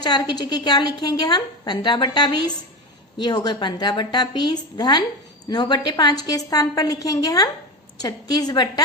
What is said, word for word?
चार की जगह क्या लिखेंगे हम, पंद्रह बट्टा बीस, ये हो गए पंद्रह बट्टा बीस, धन नौ बट्टे पांच के स्थान पर लिखेंगे हम छत्तीस बट्टा